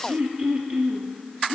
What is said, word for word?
(no speech)